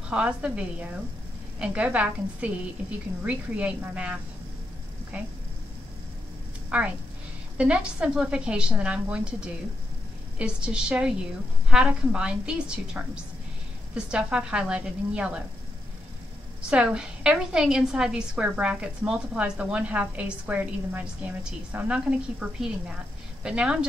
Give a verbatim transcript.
pause the video and go back and see if you can recreate my math. Okay? Alright, the next simplification that I'm going to do is to show you how to combine these two terms, the stuff I've highlighted in yellow. So everything inside these square brackets multiplies the one half a squared e to the minus gamma t. So I'm not going to keep repeating that, but now I'm just